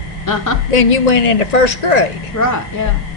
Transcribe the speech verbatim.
Uh-huh. Then you went into first grade. Right, yeah.